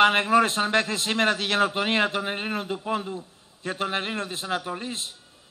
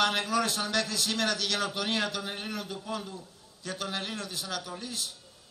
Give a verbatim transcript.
Ανεγνώρισαν μέχρι σήμερα τη γενοκτονία των Ελλήνων του Πόντου και των Ελλήνων της Ανατολής